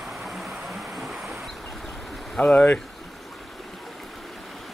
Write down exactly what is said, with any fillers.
Hello.